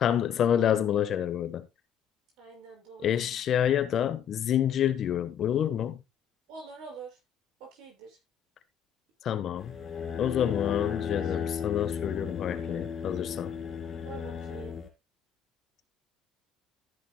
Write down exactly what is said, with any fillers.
Tam da sana lazım olan şeyler bu arada. Aynen doğru. Eşyaya da zincir diyorum. Olur mu? Olur olur. Okeydir. Tamam. O zaman canım sana söylüyorum harfini hazırsan. Var okey.